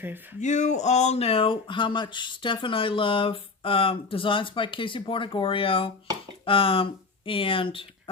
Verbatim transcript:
You all know how much Steph and I love um, Designs by Casey Bornegorio, um, and